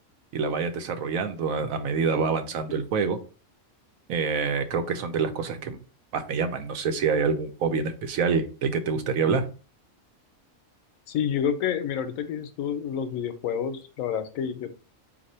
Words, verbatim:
y la vayas desarrollando a, a medida va avanzando el juego. Eh, creo que son de las cosas que más me llaman. No sé si hay algún hobby en especial del que te gustaría hablar. Sí, yo creo que, mira, ahorita que dices tú los videojuegos, la verdad es que yo